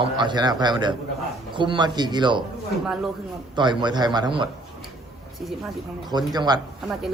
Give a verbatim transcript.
เอาชนะแพ้มาเดิมคุมมากี่กิโลมาโลครึ่งครับต่อยมวยไทยมาทั้งหมดสี่สิบห้าสิบครั้งคนจังหวัด